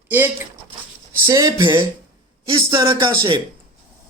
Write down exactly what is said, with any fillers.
एक शेप है, इस तरह का शेप,